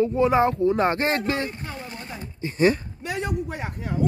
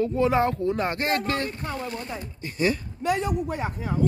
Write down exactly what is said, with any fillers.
owó la hò na ge gbe eh me yo gugwe ya kan